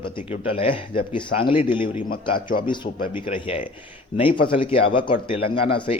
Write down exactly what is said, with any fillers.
प्रति क्विंटल है, जबकि सांगली डिलीवरी मक्का चौबीस रुपये बिक रही है। नई फसल की आवक और तेलंगाना से